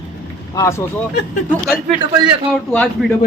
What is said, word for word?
હા સો સો તું કલ્પી ડબલ ખાવ તું આજ બી ડબલ